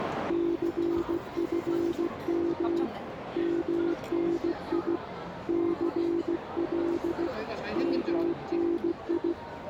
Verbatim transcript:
깜쳤네. 저희가 잘생긴 줄 아는 거지.